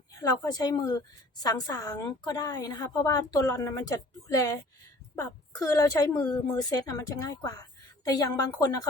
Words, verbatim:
เราก็ใช้มือสางๆก็ได้นะคะเพราะว่าตัวรอนนะมันจะดูแลแบบคือเราใช้มือมือเซตนะมันจะง่ายกว่าแต่อย่างบางคนนะ